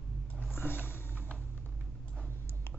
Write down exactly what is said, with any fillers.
(no speech)